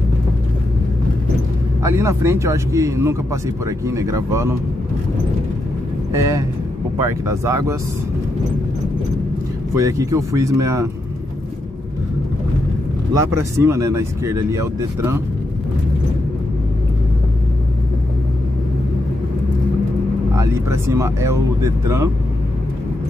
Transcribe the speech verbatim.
Ali na frente, eu acho que nunca passei por aqui, né, gravando, é o Parque das Águas. Foi aqui que eu fiz minha... Lá pra cima, né, na esquerda ali é o Detran. Ali pra cima é o Detran.